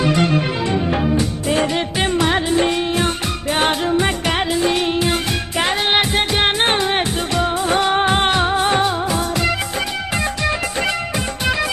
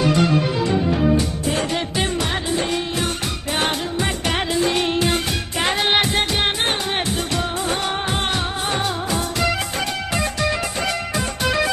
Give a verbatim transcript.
तेरे ते मरनी आ प्यार मैं करनी आ कर ले सजना